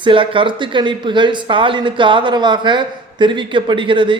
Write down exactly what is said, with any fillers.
சில கருத்து கணிப்புகள் ஸ்டாலினுக்கு ஆதரவாக தெரிவிக்கப்படுகிறது.